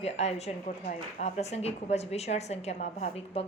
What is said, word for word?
આયોજન ગોઠવાયું. આ પ્રસંગે ખૂબ જ વિશાળ સંખ્યામાં ભાવિક